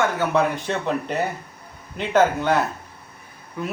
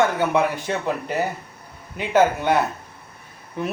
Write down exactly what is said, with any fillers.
இருக்கேன் பாருங்கள், ஷேவ் பண்ணிட்டு நீட்டாக இருக்குங்களா?